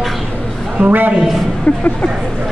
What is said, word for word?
Ready.